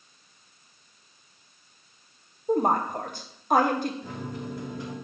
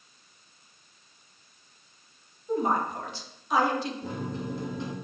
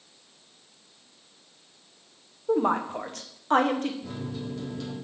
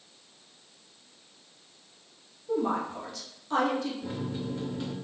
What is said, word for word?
For my part, I am de